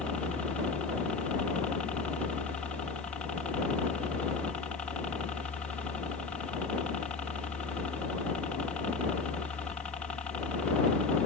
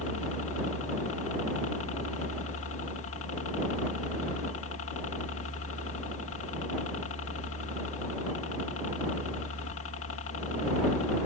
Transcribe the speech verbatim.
(no speech)